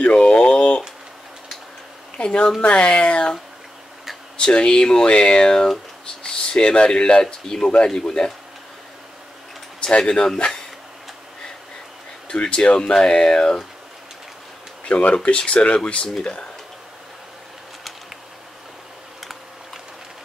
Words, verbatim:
요. 큰 엄마예요. 전 이모예요. 세 마리를 낳은 이모가 아니구나. 작은 엄마. 둘째 엄마예요. 평화롭게 식사를 하고 있습니다.